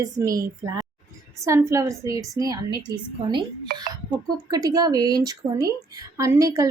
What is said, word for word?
మీ flat sunflower సీడ్స్ని అన్నీ తీసుకొని ఒక్కొక్కటిగా వేయించుకొని అన్నీ కలిపి